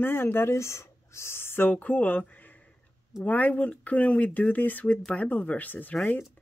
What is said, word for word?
Man, that is so cool. Why would, couldn't we do this with Bible verses, right?